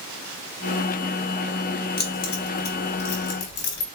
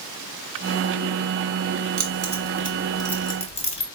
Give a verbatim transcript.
(no speech)